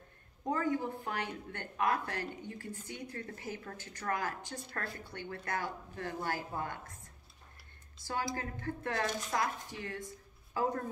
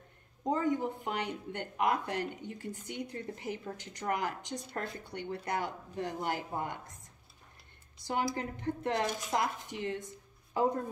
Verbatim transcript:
Or you will find that often you can see through the paper to draw it just perfectly without the light box. So I'm going to put the soft fuse over